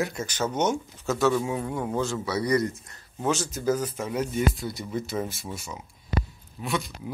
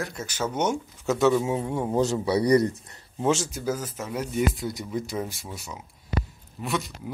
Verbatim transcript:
Как шаблон, в который мы ну, можем поверить, может тебя заставлять действовать и быть твоим смыслом. Вот.